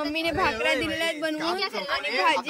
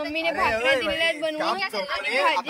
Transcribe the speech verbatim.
मम्मीने भाकऱ्या दिलेल्या आहेत बनवून आणि भाजी